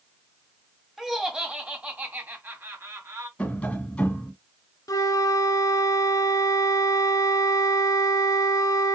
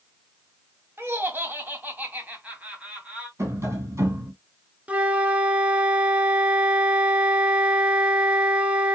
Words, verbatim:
(no speech)